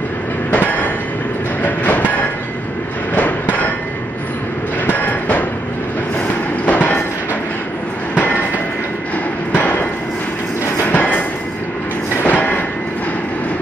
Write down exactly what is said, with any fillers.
(no speech)